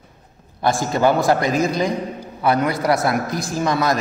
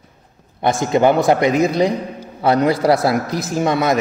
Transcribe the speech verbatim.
Así que vamos a pedirle a nuestra Santísima Madre